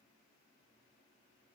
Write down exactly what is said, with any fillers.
(no speech)